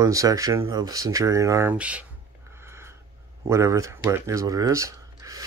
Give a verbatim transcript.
One section of Centurion Arms. Whatever, what is what it is.